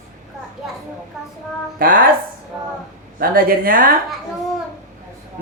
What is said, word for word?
Kas. Tanda jarinya.